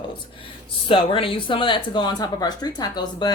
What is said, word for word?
So we're gonna use some of that to go on top of our street tacos. But